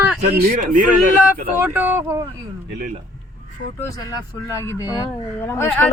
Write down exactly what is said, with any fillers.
Photo photos ಎಲ್ಲ full ಆಗಿದೆ.